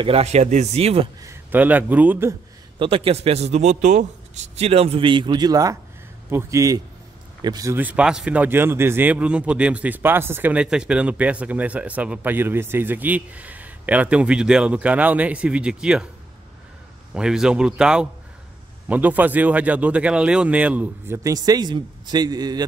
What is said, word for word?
A graxa é adesiva, então ela gruda. Então tá aqui as peças do motor. Tiramos o veículo de lá, porque eu preciso do espaço. Final de ano, dezembro, não podemos ter espaço. Essa caminhonete tá esperando peça, essa, essa Pajero V seis aqui. Ela tem um vídeo dela no canal, né? Esse vídeo aqui, ó, uma revisão brutal. Mandou fazer o radiador daquela Leonello. Já tem seis, seis já